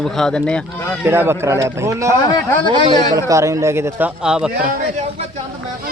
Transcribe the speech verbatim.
ਵਿਖਾ ਦਿੰਨੇ ਆ ਕਿਹੜਾ ਬੱਕਰਾ ਲਿਆ ਬਾਈ ਬਲਕਾਰੇ ਨੂੰ ਲੈ ਕੇ ਦਿੱਤਾ ਆ ਬੱਕਰਾ।